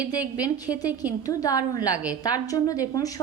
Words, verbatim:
দেখবেন খেতে কিন্তু দারুণ লাগে। তার জন্য দেখুন